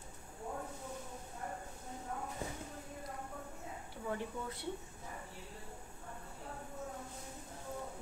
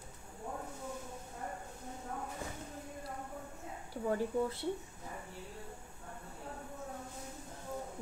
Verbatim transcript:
body portion